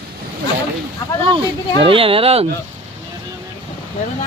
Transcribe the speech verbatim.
Ako lang bibili ha. Meron yan, meron. Meron na.